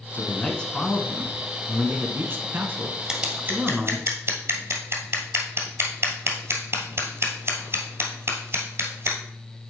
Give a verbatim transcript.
So the knights followed him, and when they had reached the castle, Florimond